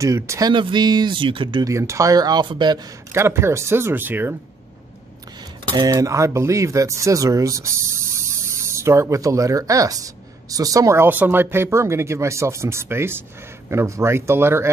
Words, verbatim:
do ten of these. You could do the entire alphabet. I've got a pair of scissors here, and I believe that scissors start with the letter S. So somewhere else on my paper, I'm going to give myself some space. I'm going to write the letter S.